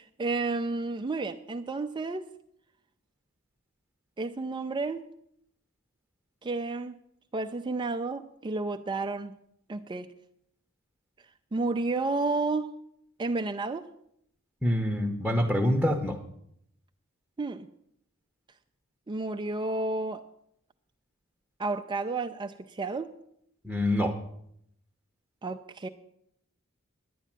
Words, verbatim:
Em, muy bien, entonces es un hombre que fue asesinado y lo botaron. Ok. ¿Murió envenenado? Mm, buena pregunta, no. Hmm. ¿Murió ahorcado, as- asfixiado? Mm, no. Ok.